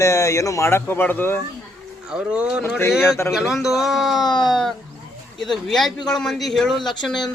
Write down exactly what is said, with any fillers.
ಏನು ಮಾಡಕ್ ಹೋಗ್ಬಾರ್ದು. ಅವರು ನೋಡಿ ಕೆಲವೊಂದು ಇದು ವಿ ಐ ಪಿಗಳ ಮಂದಿ ಹೇಳೋ ಲಕ್ಷಣ